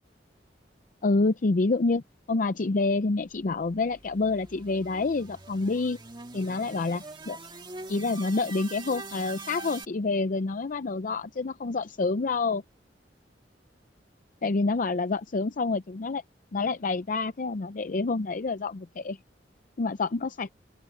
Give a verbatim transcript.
Ừ thì ví dụ như hôm nào chị về thì mẹ chị bảo với lại kẹo bơ là chị về đấy thì dọn phòng đi, thì nó lại bảo là đợi, ý là nó đợi đến cái hôm à, sát hôm chị về rồi nó mới bắt đầu dọn chứ nó không dọn sớm đâu. Tại vì nó bảo là dọn sớm xong rồi chúng nó lại nó lại bày ra, thế là nó để đến hôm đấy rồi dọn một thể, nhưng mà dọn có sạch.